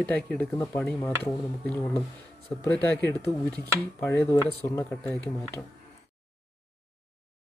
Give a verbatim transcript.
ആക്കി എടുക്കുന്ന പണി മാത്രമാണ് നമുക്ക് ഇനി ഉള്ളത്. സെപ്പറേറ്റ് ആക്കി എടുത്ത് ഉരുക്കി പഴയതുപോലെ സ്വർണ്ണക്കട്ടയാക്കി മാറ്റണം.